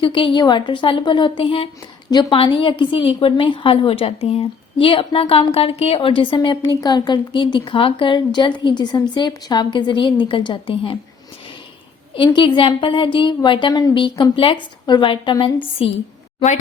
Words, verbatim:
क्योंकि ये water soluble होते हैं जो पानी या किसी लिक्विड में हल हो जाते हैं। ये अपना काम करके और जिस्म में अपनी कारकर्दगी दिखाकर जल्द ही जिस्म से पेशाब के जरिए निकल जाते हैं। इनकी एग्जाम्पल है जी विटामिन बी कम्प्लेक्स और विटामिन सी।